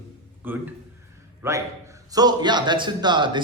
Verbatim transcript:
Good. Right. So yeah, that's it. The, this